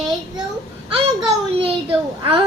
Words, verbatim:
I'm gonna go needle.